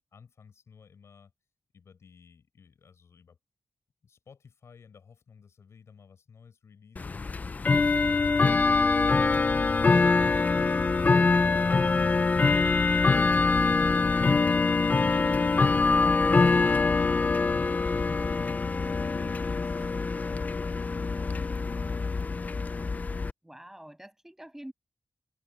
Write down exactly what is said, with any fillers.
anfangs nur immer über die ü also so über Spotify in der Hoffnung, dass er wieder mal was Neues released. Wow, das klingt auf jeden